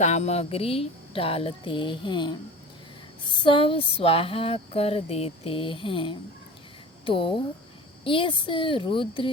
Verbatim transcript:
सामग्री डालते हैं, सब स्वाहा कर देते हैं। तो इस रुद्र